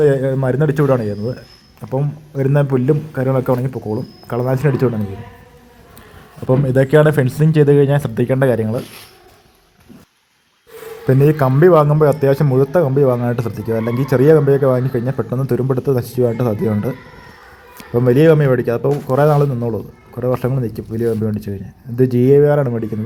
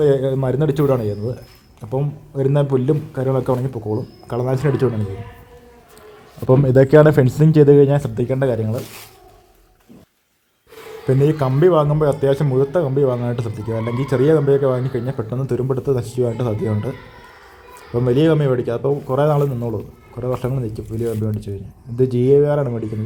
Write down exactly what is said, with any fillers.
മരുന്നടിച്ചു വിടുകയാണ് ചെയ്യുന്നത്. അപ്പം വരുന്ന പുല്ലും കാര്യങ്ങളൊക്കെ ഉണങ്ങി പൊക്കോളും. കളനാശിനി അടിച്ചു വിടുകയാണ് ചെയ്യുന്നത്. അപ്പം ഇതൊക്കെയാണ് ഫെൻസിങ് ചെയ്ത് കഴിഞ്ഞാൽ ശ്രദ്ധിക്കേണ്ട കാര്യങ്ങൾ. പിന്നെ ഈ കമ്പി വാങ്ങുമ്പോൾ അത്യാവശ്യം മുഴുത്ത കമ്പി വാങ്ങാനായിട്ട് ശ്രദ്ധിക്കുക. അല്ലെങ്കിൽ ചെറിയ കമ്പിയൊക്കെ വാങ്ങിക്കഴിഞ്ഞാൽ പെട്ടെന്ന് തുരുമ്പെടുത്ത് നശിച്ചു പോകാനായിട്ട് സാധ്യതയുണ്ട്. അപ്പം വലിയ കമ്പി മേടിക്കുക. അപ്പോൾ കുറേ നാൾ നിന്നോളൂ, കുറേ വർഷങ്ങൾ നിൽക്കും വലിയ കമ്പി മേടിച്ചു കഴിഞ്ഞാൽ. ഇത് ജി എ വി ആറാണ് മേടിക്കുന്നത്.